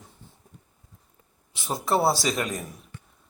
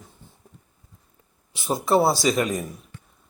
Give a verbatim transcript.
சொர்க்கவாசிகளின்